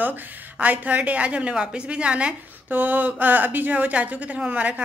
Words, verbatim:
आज third day, आज हमने वापस भी जाना है। तो अभी जो है वो चाचू की तरफ हमारा